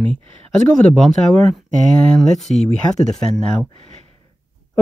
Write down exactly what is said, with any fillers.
me. Let's go for the bomb tower, and let's see, we have to defend now.